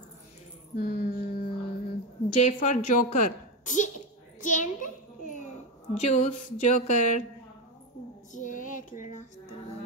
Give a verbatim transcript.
Hmm. J for Joker. J. J. Juice. Joker. J.